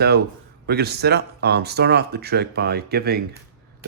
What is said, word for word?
So we're going to set up, um, start off the trick by giving